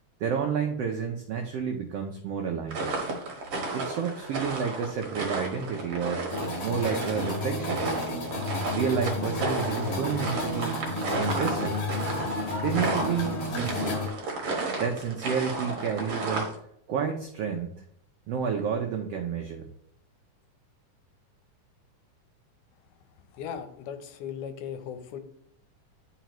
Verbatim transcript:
their online presence naturally becomes more aligned. It stops feeling like a separate identity or more like a reflection. Real life personalities don't need to be impressive, they need to be sincere. That sincerity carries a quiet strength no algorithm can measure. Yeah, that's feel like a hopeful